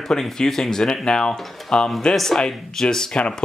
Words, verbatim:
putting a few things in it now. Um, this I just kind of put